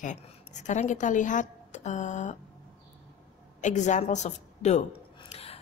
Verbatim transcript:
Oke, sekarang kita lihat uh, examples of do.